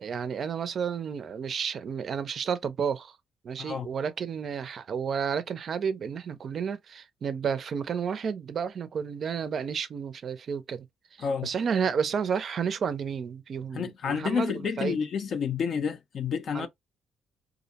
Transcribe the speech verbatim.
يعني أنا مثلًا مش م أنا مش هاشتغل طباخ ماشي، آه. ولكن ح ولكن حابب إن إحنا كلّنا نبقى في مكان واحد بقى وإحنا كلّنا بقى نشوي ومش عارف إيه وكده، بس آه. إحنا هن بس أنا صحيح هنشوي عند مين فيهم، هن عندنا في محمد والّا البيت سعيد؟ اللي لسه بيتبني ده، البيت عن هنقعد